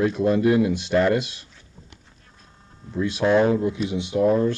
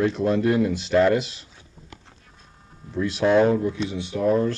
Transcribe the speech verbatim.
Drake London and Status. Breece Hall, Rookies and Stars.